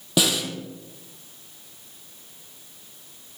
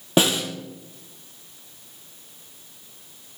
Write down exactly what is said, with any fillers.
(no speech)